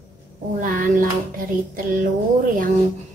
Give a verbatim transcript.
olahan lauk dari telur yang